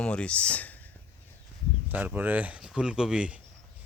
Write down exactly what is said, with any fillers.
মরিচ, তারপরে ফুলকপি,